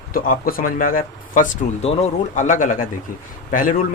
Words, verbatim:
तो आपको समझ में आ गया फर्स्ट रूल। दोनों रूल अलग अलग है। देखिए पहले रूल